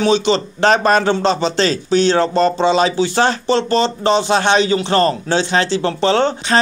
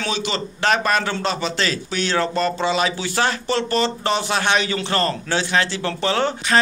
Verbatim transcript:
mùi cột đai ban rầm đọt và tê vì rọ bò pro lại bùi xa Pol Pot đo xa hai dùng khòng nơi khai tì bầm pớl